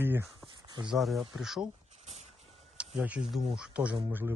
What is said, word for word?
І зараз я прийшов, я щось думав, що теж можливо